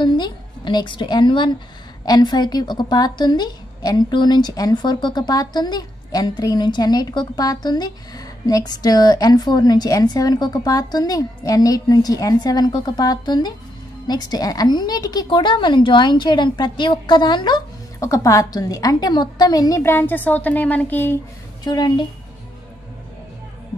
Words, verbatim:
ఉంది. నెక్స్ట్ ఎన్ వన్ ఎన్ ఫైవ్కి ఒక పాత్ ఉంది, ఎన్ టూ నుంచి ఎన్ ఫోర్కి ఒక పాత్ ఉంది, ఎన్ త్రీ నుంచి ఎన్ ఎయిట్కి ఒక పాత్ ఉంది. నెక్స్ట్ ఎన్ ఫోర్ నుంచి ఎన్ సెవెన్కి ఒక పాత్ ఉంది, ఎన్ ఎయిట్ నుంచి ఎన్ సెవెన్కి ఒక పాత్ ఉంది. నెక్స్ట్ అన్నిటికీ కూడా మనం జాయిన్ చేయడానికి ప్రతి ఒక్క దానిలో ఒక పాత్ ఉంది. అంటే మొత్తం ఎన్ని బ్రాంచెస్ అవుతున్నాయి మనకి చూడండి.